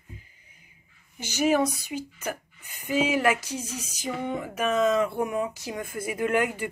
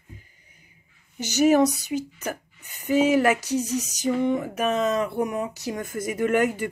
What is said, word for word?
J'ai ensuite fait l'acquisition d'un roman qui me faisait de l'œil depuis